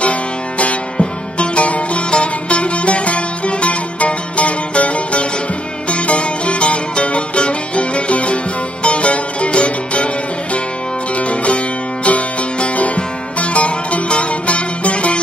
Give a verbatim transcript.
(no speech)